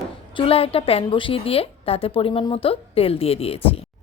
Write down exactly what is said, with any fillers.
চুলায় একটা প্যান বসিয়ে দিয়ে তাতে পরিমাণ মতো তেল দিয়ে দিয়েছি।